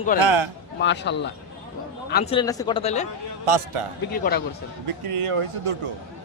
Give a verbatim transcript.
করেন? হ্যাঁ মাশাআল্লাহ। আনছিলেন আজকে কটা তাইলে? পাঁচটা। বিক্রি কটা করছেন? বিক্রি হয়েছে দুটো।